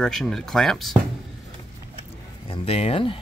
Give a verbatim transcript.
direction to the clamps. And then